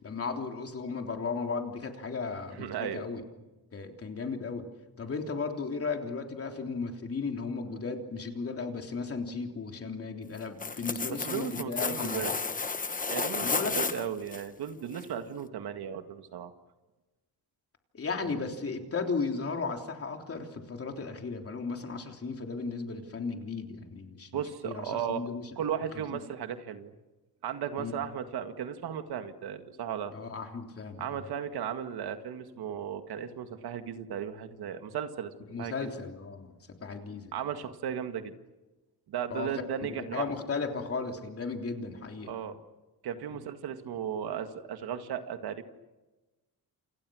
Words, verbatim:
لما قعدوا يرقصوا هم الاربعه مع بعض، دي كانت حاجه مضحكه ايوه. قوي. كا- كان جامد قوي. طب انت برضو ايه رايك دلوقتي بقى في الممثلين اللي هم الجداد، مش الجداد قوي بس مثلا شيكو وهشام ماجد؟ انا بالنسبه لي بس هشام دول ماجد ده رقم واحد. يعني دول مش جداد قوي، يعني دول دول ناس من ألفين وثمانية او ألفين وسبعة. يعني بس ابتدوا يظهروا على الساحه اكتر في الفترات الاخيره، بقى لهم مثلا عشر سنين، فده بالنسبه للفن جديد يعني، مش مش بص، كتير عشر سنين دول، مش اه كل واحد فيهم مثل خمسين. حاجات حلوه. عندك مثلا احمد امم فهمي، كان اسمه احمد فهمي تقريبا، صح ولا لا؟ اه احمد فهمي احمد اه. فهمي كان عامل آه، فيلم اسمه، كان اسمه سفاح الجيزه تقريبا، حاجه زي مسلسل اسمه سفاح الجيزه. مسلسل اه سفاح الجيزه. عمل شخصيه جامده جدا. ده ده اه ده, ده ف- نجح وحاجه لوحده. مختلفه خالص، كان جامد جدا حقيقه. اه. كان في مسلسل اسمه أش- اشغال شقه تقريبا.